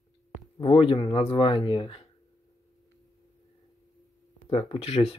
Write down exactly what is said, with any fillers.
Вводим название. Так, путешествие.